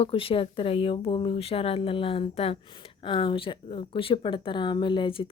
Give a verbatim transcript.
ಖುಷಿ ಆಗ್ತಾರೆ, ಅಯ್ಯೋ ಭೂಮಿ ಹುಷಾರಾದ್ಲಲ್ಲ ಅಂತ ಹುಷ ಖುಷಿ ಪಡ್ತಾರೆ. ಆಮೇಲೆ ಜಿತ್